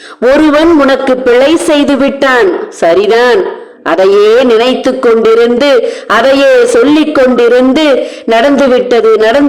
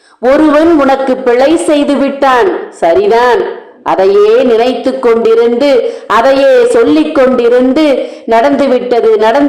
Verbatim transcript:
ஒருவன் உனக்கு பிழை செய்து விட்டான், சரிதான், அதையே நினைத்து கொண்டிருந்து அதையே சொல்லிக் கொண்டிருந்து நடந்துவிட்டது நடந்து